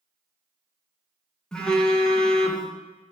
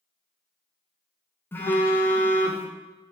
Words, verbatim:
(no speech)